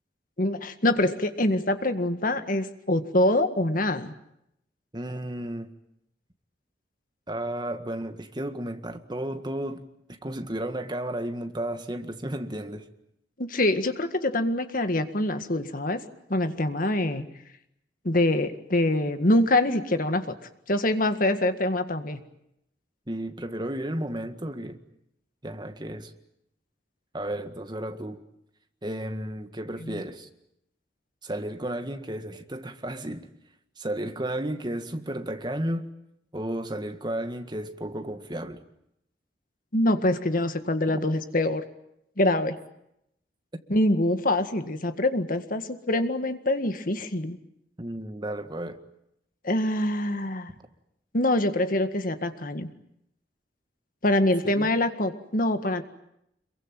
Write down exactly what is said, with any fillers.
Mm, no, pero es que en esta pregunta es o todo o nada. Mm, ah, bueno, es que documentar todo, todo, es como si tuviera una cámara ahí montada siempre, ¿sí me entiendes? Sí, yo creo que yo también me quedaría con la azul, ¿sabes? Con el tema de, de, de nunca ni siquiera una foto. Yo soy más de ese tema también. Y prefiero vivir el momento que, que, ajá, que eso. A ver, entonces ahora tú, em, ¿qué prefieres? ¿Salir con alguien que es, esta está fácil, salir con alguien que es súper tacaño o salir con alguien que es poco confiable? No, pues que yo no sé cuál de las dos es peor. Grave. Ningún fácil. Esa pregunta está supremamente difícil. Mm, dale, pues. A ver. Ah, no, yo prefiero que sea tacaño. Para mí ¿En el tema serio? de la... co- No, para...